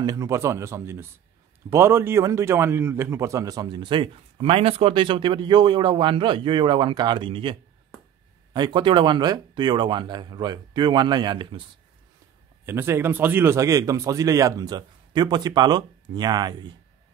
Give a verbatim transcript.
लेख्नुपर्छ भनेर सम्झिनुस् बरो लियो भने दुईटा वान लेख्नुपर्छ भनेर सम्झिनुस् है माइनस गर्दैछौ त्यही भएर यो एउटा वान र यो एउटा वान काट्दिने के है कतिवटा वान रह्यो त्यो एउटा वान रह्यो त्यो वानलाई यहाँ लेख्नुस् हेर्नुस् एकदम सजिलो छ के एकदम सजिलै याद हुन्छ त्यो पछि पालो यहाँ आयो